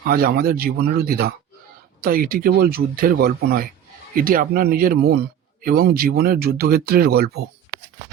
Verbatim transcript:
আজ আমাদের জীবনেরও দ্বিধা। তাই এটি কেবল যুদ্ধের গল্প নয়, এটি আপনার নিজের মন এবং জীবনের যুদ্ধক্ষেত্রের গল্প।